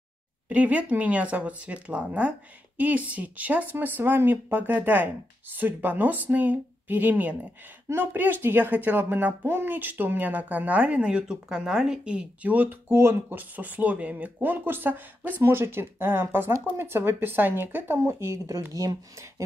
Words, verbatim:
Привет, меня зовут Светлана, и сейчас мы с вами погадаем судьбоносные перемены. Но прежде я хотела бы напомнить, что у меня на канале, на YouTube-канале идет конкурс. С условиями конкурса вы сможете э, познакомиться в описании к этому и к другим